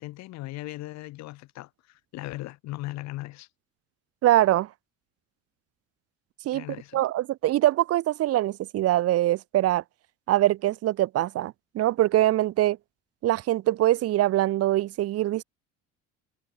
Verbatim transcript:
y me vaya a ver yo afectado. La verdad, no me da la gana de eso. Claro. Sí, pues no, o sea, y tampoco estás en la necesidad de esperar a ver qué es lo que pasa, ¿no? Porque obviamente la gente puede seguir hablando y seguir diciendo